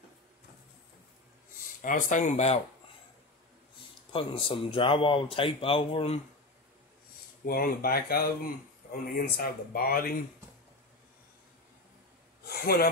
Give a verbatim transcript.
I was thinking about putting some drywall tape over them. Well, on the back of them, on the inside of the body. When I